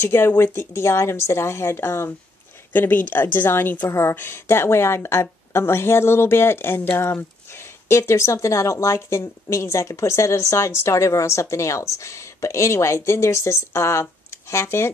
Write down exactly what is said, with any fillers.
to go with the, the items that I had um, going to be uh, designing for her. That way I, I, I'm ahead a little bit, and um, if there's something I don't like, then means I can put set it aside and start over on something else. But anyway, then there's this uh, half inch